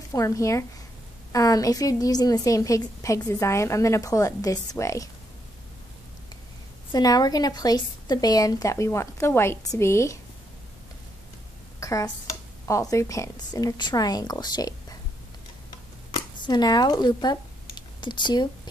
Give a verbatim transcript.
form here. Um, if you're using the same pegs, pegs as I am, I'm going to pull it this way. So now we're going to place the band that we want the white to be across all three pins in a triangle shape. So now loop up the two